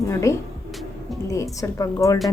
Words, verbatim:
ನೋಡಿ ಇಲ್ಲಿ ಸ್ವಲ್ಪ ಗೋಲ್ಡನ್